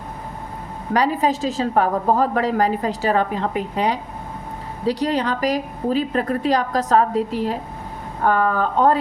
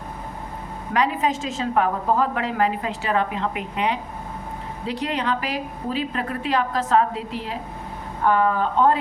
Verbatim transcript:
Manifestation power, बहुत बड़े manifester आप यहाँ पे हैं। देखिए यहाँ पे पूरी प्रकृति आपका साथ देती है आ, और